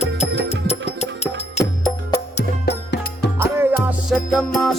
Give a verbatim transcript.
আরে আশেক